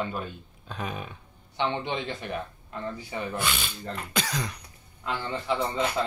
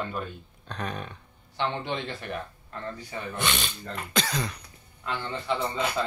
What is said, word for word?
Andori. হ্যাঁ সামুদ্রিক গেছে গা আনা দিশা জানি আনলে সাধারণ